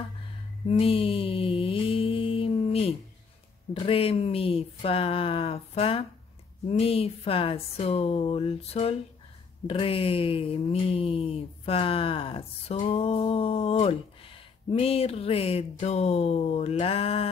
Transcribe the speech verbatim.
mi, mi, re, mi, fa, fa, mi, fa, sol, sol, re, mi, fa, sol, mi, re, do, la.